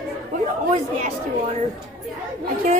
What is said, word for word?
We're gonna always nasty water. I can't